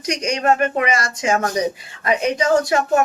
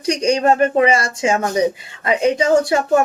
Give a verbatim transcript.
ঠিক এইভাবে করে আছে আমাদের। আর এটা হচ্ছে আপু